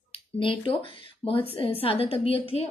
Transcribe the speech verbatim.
ने तो बहुत सादा तबीयत थे